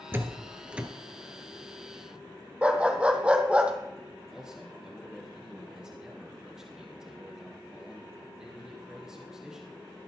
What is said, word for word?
Also, a woman in Italy once never approached a meal table without a full on and immediate praise or decision.